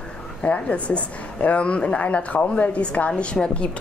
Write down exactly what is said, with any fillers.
Ja, das ist ähm, in einer Traumwelt, die es gar nicht mehr gibt.